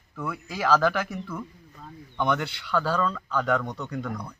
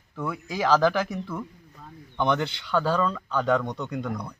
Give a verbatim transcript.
তো এই আদাটা কিন্তু আমাদের সাধারণ আদার মতো কিন্তু নয়,